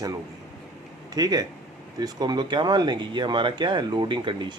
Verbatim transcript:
होगी, ठीक है। तो इसको हम लोग क्या मान लेंगे, ये हमारा क्या है, लोडिंग कंडीशन।